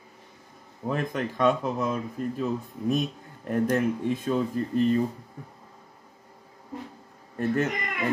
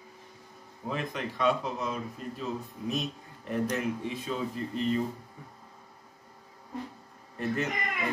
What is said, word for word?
Well, it's like half of our videos me, and then it shows you you, and then. And